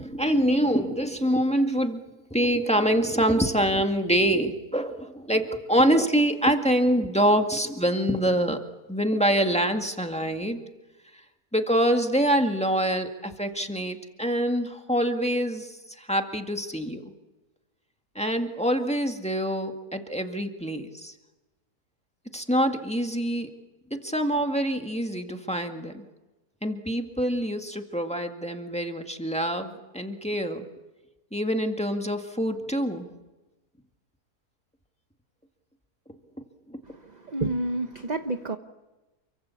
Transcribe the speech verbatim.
I knew this moment would be coming some someday. Like honestly, I think dogs win the win by a landslide because they are loyal, affectionate, and always happy to see you, and always there at every place. It's not easy, it's somehow very easy to find them. And people used to provide them very much love and care, even in terms of food, too. Mm, that because